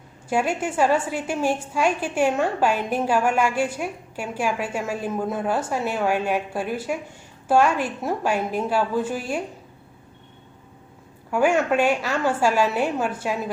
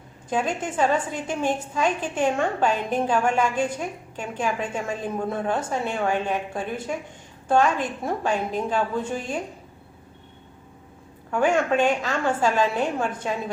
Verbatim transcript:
જ્યારે તે સરસ રીતે મિક્સ થાય કે તેમાં બાઇન્ડિંગ આવવા લાગે છે, કેમ કે આપણે તેમાં લીંબુનો રસ અને ઓઇલ એડ કર્યું છે, તો આ રીતનું બાઇન્ડિંગ આવવું જોઈએ. હવે આપણે આ મસાલાને મરચાંની